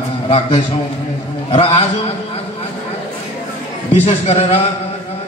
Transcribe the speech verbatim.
राख्दैछौँ र आज विशेष गरेर